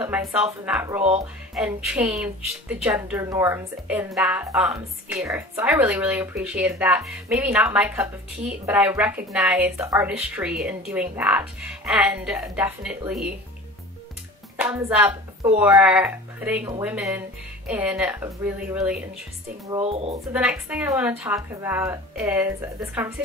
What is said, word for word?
put myself in that role and change the gender norms in that um, sphere. So I really, really appreciated that. Maybe not my cup of tea, but I recognize the artistry in doing that, and definitely thumbs up for putting women in really, really interesting roles. So the next thing I want to talk about is this conversation